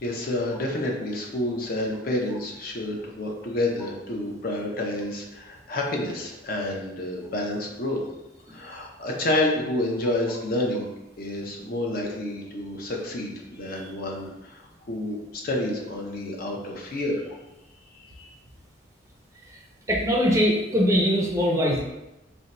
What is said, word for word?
Yes, uh, definitely. Schools and parents should work together to prioritize happiness and uh, balance growth. A child who enjoys learning is more likely to succeed than one who studies only out of fear. Technology could be used more wisely.